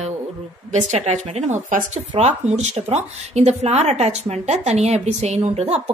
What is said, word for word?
Best attachment. நம்ம first frock முடிச்சிட்ட அப்புறம் இந்த ஃபிளார் அட்டாச்மெண்ட்டை தனியா எப்படி செய்யணும்ன்றது அப்போ